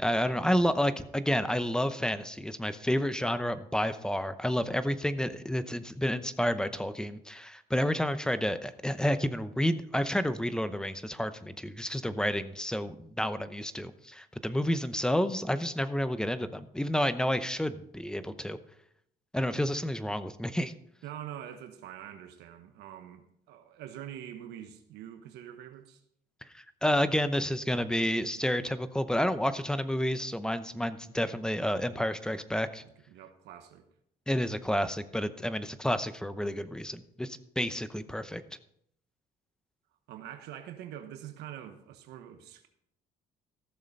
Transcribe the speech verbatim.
I, I don't know. I love like again. I love fantasy. It's my favorite genre by far. I love everything that that's it's been inspired by Tolkien. But every time I've tried to heck even read, I've tried to read Lord of the Rings. It's hard for me too, just because the writing's so not what I'm used to. But the movies themselves, I've just never been able to get into them, even though I know I should be able to. I don't know. It feels like something's wrong with me. No, no, it's, it's fine. I understand. Um, uh, is there any movies you consider your favorites? Uh, again, this is going to be stereotypical, but I don't watch a ton of movies, so mine's mine's definitely uh, Empire Strikes Back. Yep, classic. It is a classic, but it, I mean, it's a classic for a really good reason. It's basically perfect. Um, actually, I can think of this is kind of a sort of obscure